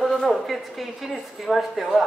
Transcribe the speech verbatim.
ほどの受付いちにつきましては、